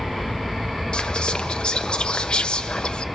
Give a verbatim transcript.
Send us into this restoration life.